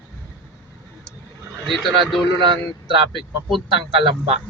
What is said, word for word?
Dito na dulo ng traffic papuntang Calamba.